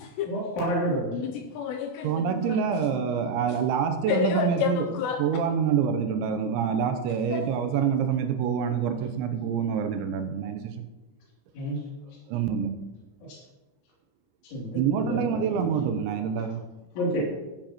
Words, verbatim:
കോണ്ടാക്റ്റില്ല. Last കണ്ട സമയത്ത് പോവാന്ന് പറഞ്ഞിട്ടുണ്ടായിരുന്നു. ആ ലാസ്റ്റ് ഏറ്റവും അവസാനം കണ്ട സമയത്ത് പോവാണ്, കുറച്ച് ദിവസത്തിനകത്ത് പോകുമെന്ന് പറഞ്ഞിട്ടുണ്ടായിരുന്നു. അതിന് ശേഷം ഒന്നുമില്ല. ഇങ്ങോട്ടുണ്ടെങ്കിൽ മതിയല്ലോ, അങ്ങോട്ടൊന്നും അതിനെന്താ